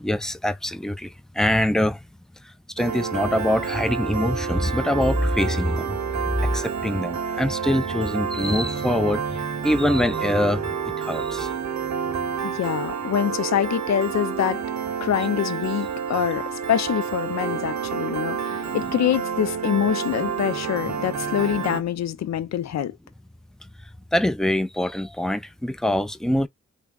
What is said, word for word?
Yes, absolutely. And uh, strength is not about hiding emotions, but about facing them, accepting them, and still choosing to move forward even when uh, it hurts. Yeah, when society tells us that crying is weak, or especially for men's actually, you know, it creates this emotional pressure that slowly damages the mental health. That is very important point because emotions